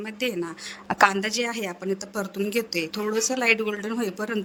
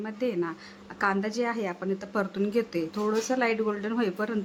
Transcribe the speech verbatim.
मध्ये ना कांदा जे आहे आपण इथं परतून घेतोय थोडंसं लाईट गोल्डन होईपर्यंत